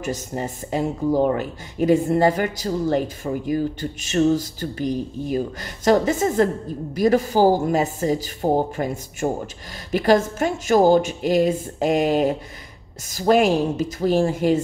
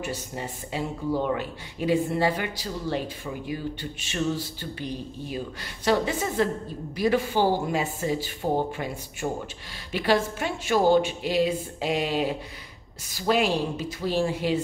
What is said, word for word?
Consciousness and glory. It is never too late for you to choose to be you. So this is a beautiful message for Prince George, because Prince George is a swaying between his